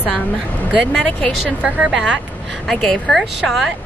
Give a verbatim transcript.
some good medication for her back. I gave her a shot